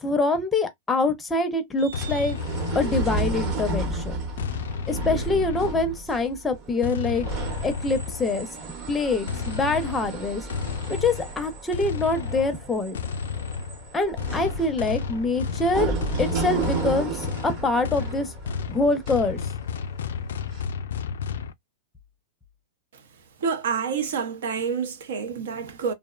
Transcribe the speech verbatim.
From the outside, it looks like a divine intervention, especially you know when signs appear like eclipses, plagues, bad harvest, which is actually not their fault. And I feel like nature itself becomes a part of this whole curse. No, I sometimes think that